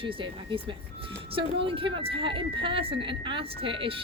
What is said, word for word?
Tuesday, Maggie Smith. So Roland came up to her in person and asked her if she